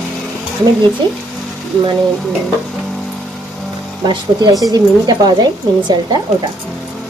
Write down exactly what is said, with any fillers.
আমি দিয়েছি মানে বাসমতি রাইসের যে মিনিটা পাওয়া যায়, মিনি চালটা, ওটা